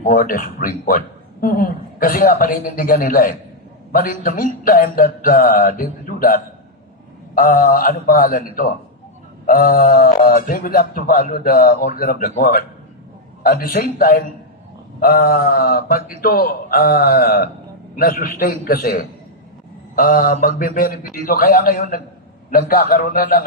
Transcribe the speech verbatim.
for the Supreme Court. Mm-hmm. Kasi nga paninindigan nila eh. But in the meantime that uh, they will do that, uh, ano pangalan nito? Uh, they will have to follow the order of the court. At the same time, uh, pag ito uh, na-sustain kasi, uh, magbe-benefit dito. Kaya ngayon, nag nagkakaroon na ng